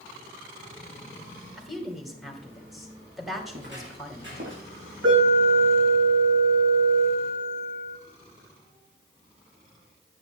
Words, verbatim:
A few days after this, the bachelor was caught in a trap.